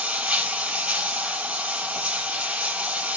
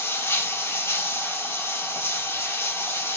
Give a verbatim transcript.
(no speech)